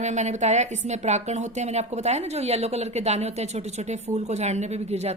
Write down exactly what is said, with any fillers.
मैंने बताया इसमें परागकण होते हैं। मैंने आपको बताया ना जो येलो कलर के दाने होते हैं छोटे छोटे, फूल को झाड़ने पे भी गिर जाते हैं।